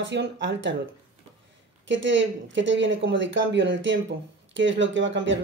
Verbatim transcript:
al tarot. ¿Qué te, qué te viene como de cambio en el tiempo? ¿Qué es lo que va a cambiar